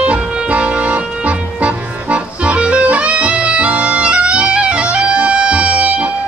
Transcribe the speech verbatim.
(no speech)